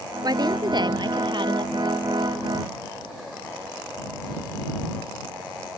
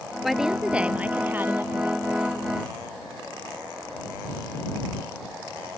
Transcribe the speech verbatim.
By the end of the day, Mike had had enough.